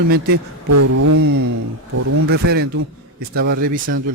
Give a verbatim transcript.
Realmente por un, por un referéndum estaba revisando